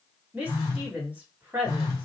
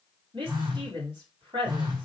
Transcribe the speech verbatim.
Miss Stevens' presence